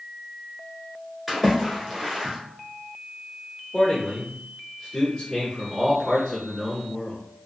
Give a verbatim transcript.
Accordingly, students came from all parts of the known world.